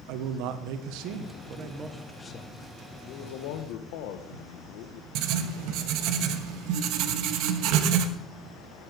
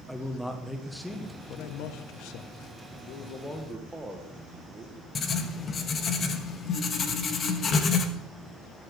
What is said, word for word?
I will not make a scene, but I must do something. There was a longer pause.